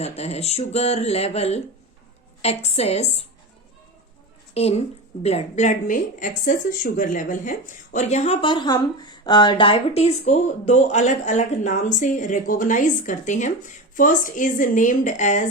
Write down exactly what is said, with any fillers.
जाता है sugar level access in blood, blood में एक्सेस शुगर लेवल है। और यहाँ पर हम डायबिटीज को दो अलग अलग नाम से रिकॉग्नाइज करते हैं। First is named as